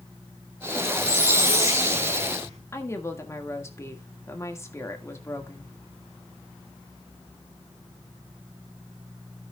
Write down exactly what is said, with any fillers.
I nibbled at my roast beef, but my spirit was broken.